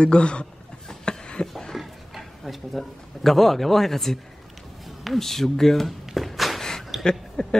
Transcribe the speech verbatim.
גובה. גבוה, גבוה יחסית. משוגע.